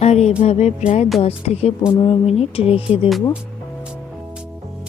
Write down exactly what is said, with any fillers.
আর এভাবে প্রায় দশ থেকে পনেরো মিনিট রেখে দেব।